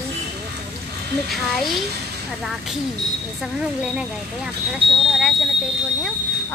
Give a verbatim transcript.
मिठाई राखी ये सब हम लोग लेने गए थे। यहाँ पे थोड़ा शोर हो रहा है इसलिए मैं तेज बोल रही हूँ।